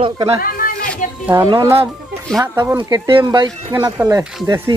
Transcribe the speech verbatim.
kena. Nono nah tabun K T M bike kena tale desi